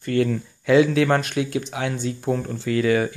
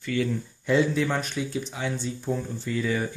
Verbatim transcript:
Für jeden Helden, den man schlägt, gibt es einen Siegpunkt und für jede